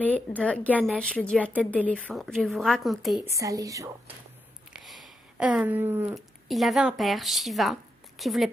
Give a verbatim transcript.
de Ganesh, le dieu à tête d'éléphant. Je vais vous raconter sa légende. Euh, il avait un père, Shiva, qui voulait